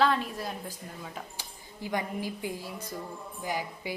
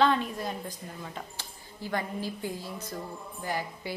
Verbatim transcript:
అంతా అనీజీగా అనిపిస్తుంది అనమాట. ఇవన్నీ పెయిన్స్, బ్యాక్ పెయిన్